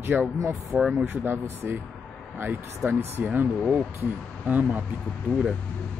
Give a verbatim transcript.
de alguma forma ajudar você aí que está iniciando ou que ama a apicultura